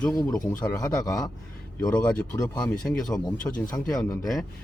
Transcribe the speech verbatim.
보조금으로 공사를 하다가 여러가지 불협화음이 생겨서 멈춰진 상태였는데